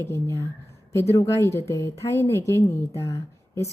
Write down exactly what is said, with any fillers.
에게냐? 베드로가 이르되 타인에게니이다.